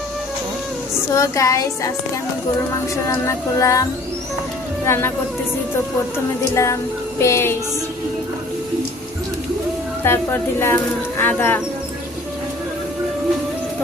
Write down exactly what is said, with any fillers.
So guys, আজকে আমি গরুর মাংস রান্না করলাম রান্না করতেছি। তো প্রথমে দিলাম পেঁয়াজ, তারপর দিলাম আদা,